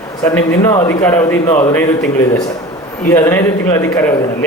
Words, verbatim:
Sir ನಿಮ್ದು ಇನ್ನೂ ಅಧಿಕಾರಾವಧಿ ಇನ್ನೂ ಹದಿನೈದು ತಿಂಗಳಿದೆ ಸರ್. ಈ ಹದಿನೈದು ತಿಂಗಳ ಅಧಿಕಾರಾವಧಿನಲ್ಲಿ